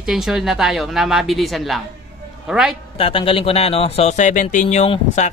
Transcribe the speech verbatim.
Potential na tayo na mabilisan lang. Alright, tatanggalin ko na, no. So seventeen yung sa